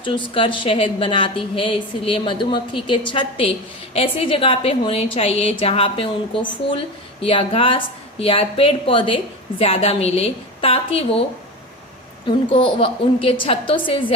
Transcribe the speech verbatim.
चूसकर शहद बनाती है। इसीलिए मधुमक्खी के छत्ते ऐसी जगह पे होने चाहिए जहाँ पे उनको फूल या घास या पेड़ पौधे ज़्यादा मिले, ताकि वो उनको उनके छत्तों से